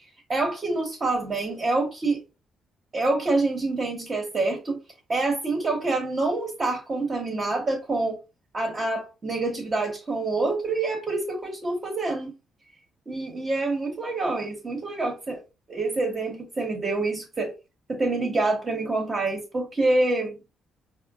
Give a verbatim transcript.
É o que nos faz bem, é o que é o que a gente entende que é certo. É assim que eu quero não estar contaminada com a, a negatividade com o outro, e é por isso que eu continuo fazendo. E, e é muito legal isso, muito legal que você, esse exemplo que você me deu, isso que você, você ter me ligado para me contar isso, porque